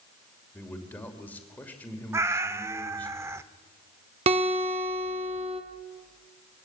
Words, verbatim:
They would doubtless question him with sneers.